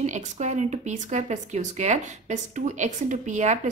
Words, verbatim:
x square into p square plus q square plus two x into pr plus